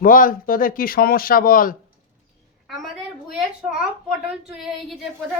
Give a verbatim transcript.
বল তোদের কি সমস্যা বল। আমাদের ভুঁইয়ের সব পটল চুরি হয়ে গেছে প্রধান